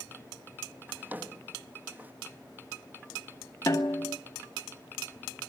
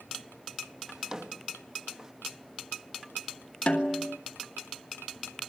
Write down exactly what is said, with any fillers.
(no speech)